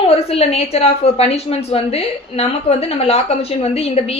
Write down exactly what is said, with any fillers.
ஒரு சில nature of punishments வந்து நமக்கு வந்து நம்ம லா கமிஷன் வந்து இந்த பி